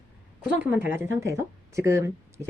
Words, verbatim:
구성품만 달라진 상태에서 지금 이제